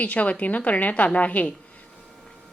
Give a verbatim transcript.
तिच्या वतीनं करण्यात आलं आहे.